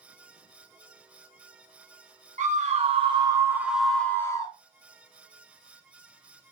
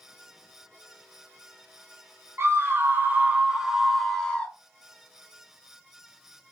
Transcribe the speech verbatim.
(no speech)